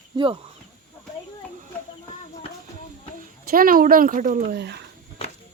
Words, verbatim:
જો છે ને ઉડન ખટોલો હે